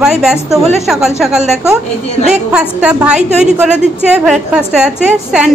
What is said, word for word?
ভাই ব্যস্ত বলে সকাল সকাল দেখো ব্রেকফাস্টটা ভাই তৈরি করে দিচ্ছে। ব্রেকফাস্টে আছে স্যান্ডউইচ।